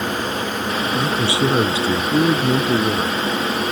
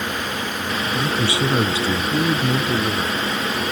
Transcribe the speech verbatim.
Atmosfera exterior muito